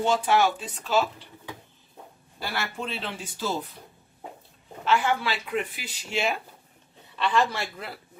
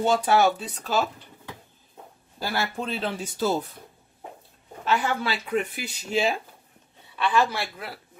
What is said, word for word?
water of this cup. Then I put it on the stove. I have my crayfish here. I have my